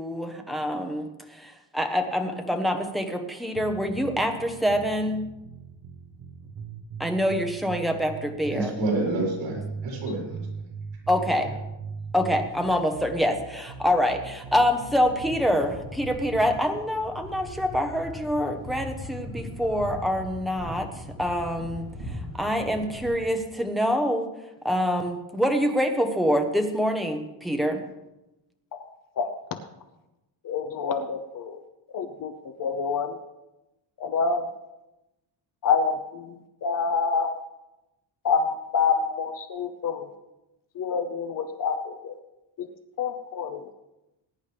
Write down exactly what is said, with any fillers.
um, I, I, I'm, if I'm not mistaken, Peter, were you after seven? I know you're showing up after Bear. That's what it looks like. That's what it looks like. Okay. Okay, I'm almost certain. Yes. All right. Um, so Peter, Peter, Peter, I, I don't know. I'm not sure if I heard your gratitude before or not. Um, I am curious to know, um, what are you grateful for this morning, Peter? It's wonderful. Hey, greetings, everyone. And uh, I am Peter Papa Moshe from Sierra Leone, West Africa. It's ten forty